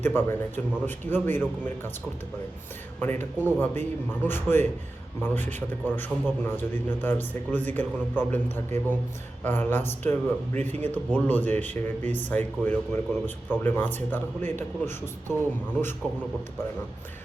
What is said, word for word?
দেখতে পাবেন একজন মানুষ কীভাবে এই রকমের কাজ করতে পারে। মানে এটা কোনোভাবেই মানুষ হয়ে মানুষের সাথে করা সম্ভব না যদি না তার সাইকোলজিক্যাল কোনো প্রবলেম থাকে। এবং লাস্ট ব্রিফিংয়ে তো বললো যে সে মেবি সাইকো এরকমের কোনো কিছু প্রবলেম আছে, তারা হলে এটা কোনো সুস্থ মানুষ কখনো করতে পারে না।